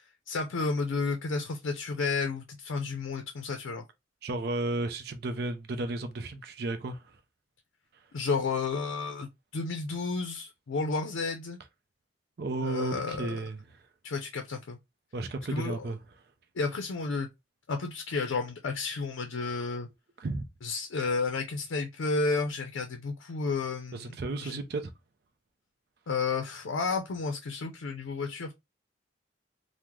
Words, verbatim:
C'est un peu en mode euh, catastrophe naturelle ou peut-être fin du monde, et tout comme ça, tu vois. Genre, Genre, euh, si tu me devais donner un exemple de film, tu dirais quoi? genre euh, deux mille douze, World War Z, Ok. euh, tu vois, tu captes un peu. Ouais, je capte Parce le que délire un peu. moi, et après, c'est moi, le- un peu tout ce qui est genre action, en mode euh, s- euh, American Sniper, j'ai regardé beaucoup. Euh, Fast and Furious aussi, j'ai- peut-être? euh, pff, ah, un peu moins, parce que je t'avoue que le niveau voiture.